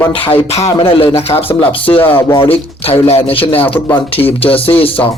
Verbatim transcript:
บอลไทยพลาดไม่ได้เลยนะครับสำหรับเสื้อ Warwick Thailand National Football Team Jersey สอง